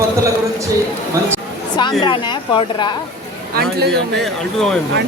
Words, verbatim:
కొలతల గురించి మంచి సాంబ్రానే పౌడరా అంట్లు